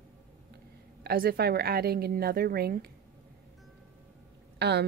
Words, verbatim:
as if I were adding another ring. Um,